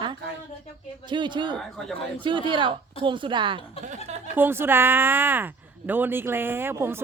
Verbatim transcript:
อะชื่อชื่อชื่อที่เราพวงสุดาพวงสุดาโดนอีกแล้วพวง